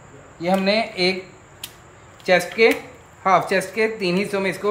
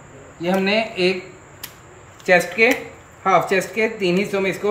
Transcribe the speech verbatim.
ये हमने एक चेस्ट के हाफ चेस्ट के तीन हिस्सों में इसको